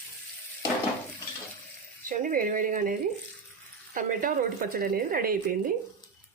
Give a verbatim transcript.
చూడండి వేడివేడిగా అనేది టమాటా రోటి పచ్చడి అనేది రెడీ అయిపోయింది.